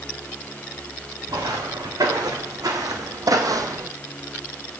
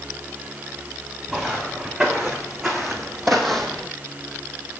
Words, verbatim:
(no speech)